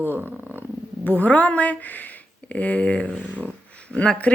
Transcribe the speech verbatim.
буграми, накрити.